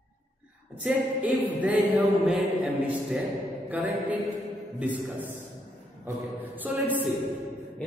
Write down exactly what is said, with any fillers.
Check if they have made a mistake, correct it, discuss. Okay, so let's see.